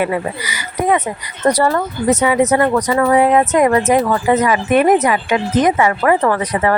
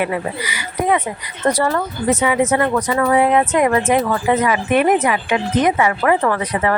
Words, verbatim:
নেবে, ঠিক আছে। তো চলো বিছানা টিছানা গোছানো হয়ে গেছে, এবার যাই ঘরটা ঝাড় দিয়ে নিই, ঝাড়টা দিয়ে তারপরে তোমাদের সাথে